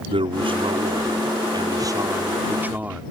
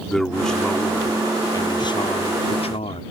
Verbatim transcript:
There was no one, and the sun to John